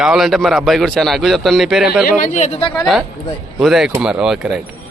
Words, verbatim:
కావాలంటే మరి అబ్బాయి కూడా చాలా నాకు చెప్తాను. నీ పేరు ఏం పేరు? ఉదయ్ కుమార్. Okay right.